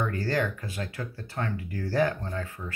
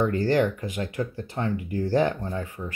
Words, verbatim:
already there because I took the time to do that when I first